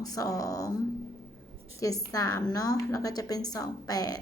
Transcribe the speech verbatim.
สอง เจ็ดสามเนาะแล้วก็จะเป็นสองแปด